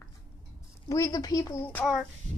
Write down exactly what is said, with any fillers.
We the people are